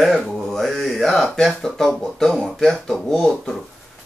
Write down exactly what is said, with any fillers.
Pego, aí, ah, aperta tal botão, aperta o outro.